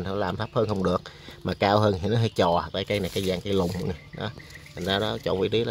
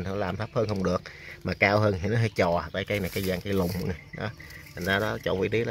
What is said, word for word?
Nó làm thấp hơn không được, mà cao hơn thì nó hơi trò. Tại cây này cây vàng cây lùng đó, thành ra đó chọn vị trí là